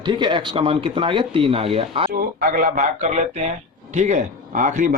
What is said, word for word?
ठीक है, एक्स का मान कितना आ गया, तीन आ गया। जो अगला भाग कर लेते हैं, ठीक है, आखिरी